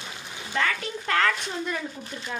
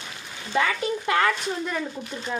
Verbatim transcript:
Batting bats வந்து ரெண்டு கொடுத்துருக்காங்க.